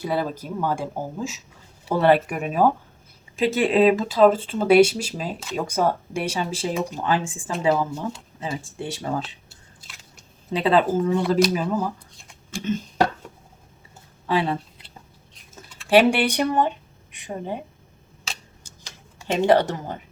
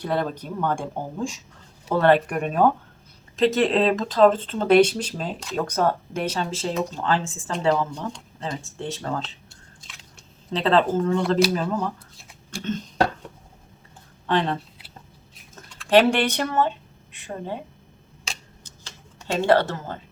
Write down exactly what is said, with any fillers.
Tepkilere bakayım madem olmuş olarak görünüyor. Peki e, bu tavrı tutumu değişmiş mi? Yoksa değişen bir şey yok mu? Aynı sistem devam mı? Evet, değişme var. Ne kadar umurunuzda bilmiyorum ama aynen. Hem değişim var şöyle, hem de adım var.